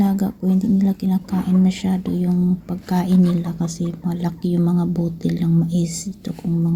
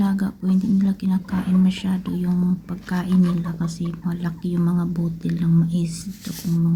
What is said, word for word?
Alaga po, hindi nila kinakain masyado yung pagkain nila kasi malaki yung mga bote ng mais. Ito kung mga